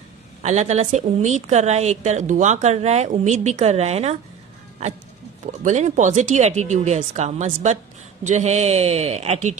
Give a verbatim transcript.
अल्लाह ताला से उम्मीद कर रहा है, एक तरह दुआ कर रहा है, उम्मीद भी कर रहा है ना, बोले ना पॉजिटिव एटीट्यूड है इसका, मस्बत जो है एटीट्यूड